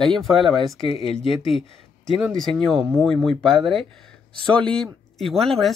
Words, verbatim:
De ahí en fuera la verdad es que el Yeti tiene un diseño muy muy padre. Soli, igual la verdad es